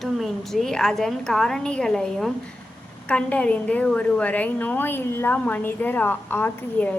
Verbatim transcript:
மட்டுமின்றி அதன் காரணிகளையும் கண்டறிந்து ஒருவரை நோயில்லா மனிதர் ஆக்குகிறது.